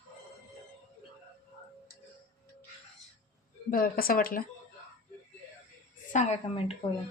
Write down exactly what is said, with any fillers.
बघा कसा वाटला सांगा कमेंट करून.